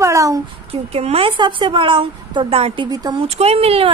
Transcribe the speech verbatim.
बड़ा हूँ, क्योंकि मैं सबसे बड़ा हूँ तो डांटी भी तो मुझको ही मिलने